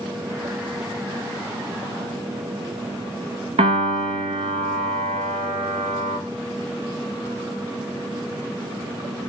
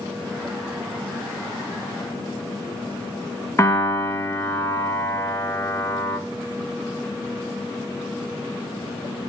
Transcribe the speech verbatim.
(no speech)